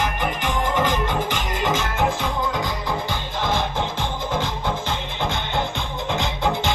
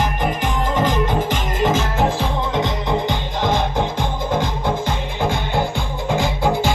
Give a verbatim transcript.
(no speech)